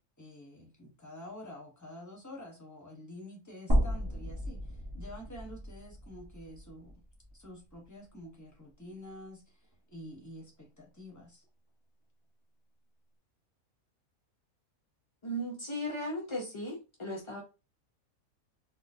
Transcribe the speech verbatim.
eh, cada hora o cada dos horas o el límite es tanto y así. Ya van creando ustedes como que su, sus propias como que rutinas y, y expectativas. Mm, sí, realmente sí, lo estaba